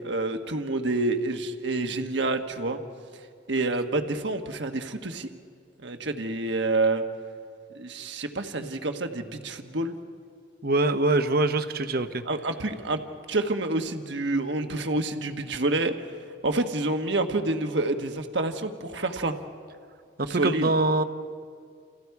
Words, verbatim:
euh, tout le monde est, est génial, tu vois. Et euh, bah, des fois, on peut faire des foot aussi. Euh, tu vois, des. Euh, je sais pas si ça se dit comme ça, des beach football. Ouais, ouais, je vois, je vois ce que tu veux dire, ok. Un, un peu, un- tu vois, comme aussi du. On peut faire aussi du beach volley. En fait, ils ont mis un peu des, nouvelles, des installations pour faire ça Un peu sur comme l'île. dans